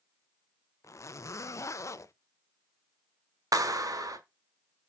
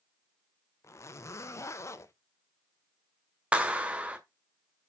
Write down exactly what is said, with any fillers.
(no speech)